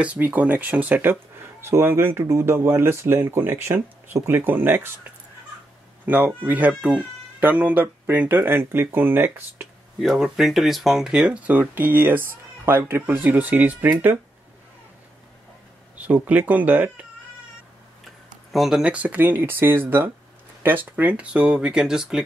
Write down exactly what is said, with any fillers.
U S B connection setup. So I'm going to do the wireless LAN connection. So click on next. Now we have to turn on the printer and click on next. Our printer is found here. So T E S five zero zero zero series printer. So click on that. On the next screen it says the test print. So we can just click